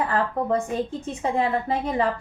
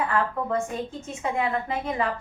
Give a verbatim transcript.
आपको बस एक ही चीज़ का ध्यान रखना है कि